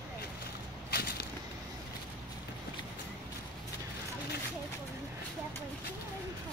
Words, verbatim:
Be careful, be careful.